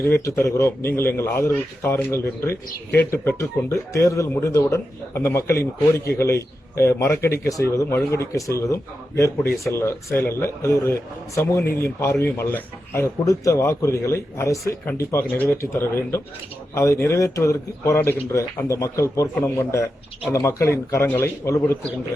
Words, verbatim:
நிறைவேற்றி தருகிறோம், நீங்கள் எங்கள் ஆதரவு தாருங்கள் என்று கேட்டு பெற்றுக்கொண்டு தேர்தல் முடிந்தவுடன் அந்த மக்களின் கோரிக்கைகளை மறக்கடிக்க செய்வதும் மழுங்கடிக்க செய்வதும் ஏற்புடைய செயல் அல்ல. அது ஒரு சமூக நீதியின் பார்வையும் அல்ல. அது கொடுத்த வாக்குறுதிகளை அரசு கண்டிப்பாக நிறைவேற்றி தர வேண்டும். அதை நிறைவேற்றுவதற்கு போராடுகின்ற அந்த மக்கள் போர்க்குணம் கொண்ட அந்த மக்களின் கரங்களை வலுப்படுத்துகின்ற